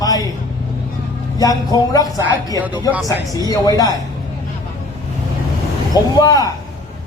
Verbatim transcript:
ไปยังคงรักษาเกียรติยศศักดิ์ศรีเอาไว้ได้ผมว่า